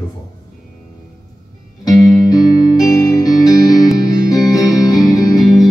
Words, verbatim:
Beautiful.